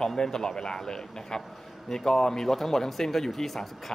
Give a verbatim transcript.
พร้อมเล่นตลอดเวลาเลยนะครับนี่ก็มีรถทั้งหมดทั้งสิ้นก็อยู่ที่สามสิบคัน